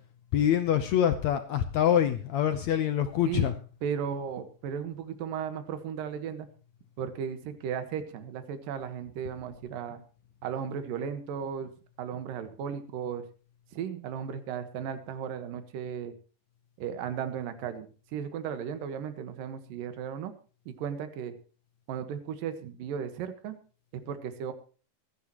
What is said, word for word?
pidiendo ayuda hasta, hasta hoy, a ver si alguien lo escucha. Sí, pero, pero es un poquito más, más profunda la leyenda, porque dice que acecha, él acecha a la gente, vamos a decir, a, a los hombres violentos, a los hombres alcohólicos, sí, a los hombres que están a altas horas de la noche eh, andando en la calle. Sí, eso cuenta la leyenda, obviamente, no sabemos si es real o no, y cuenta que cuando tú escuches el silbido de cerca, es porque ese